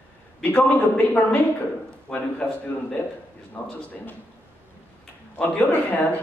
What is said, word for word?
Becoming a paper maker when you have student debt is not sustainable. On the other hand,